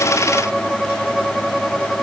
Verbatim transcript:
(no speech)